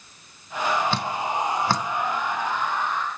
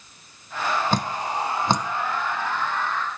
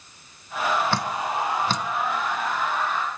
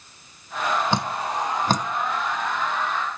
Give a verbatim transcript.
(no speech)